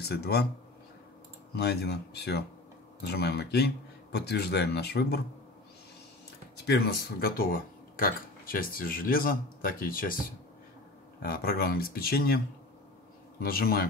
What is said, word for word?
тридцать два найдено. Все. Нажимаем ОК. Подтверждаем наш выбор. Теперь у нас готово как части железа, так и часть программного обеспечения. Нажимаем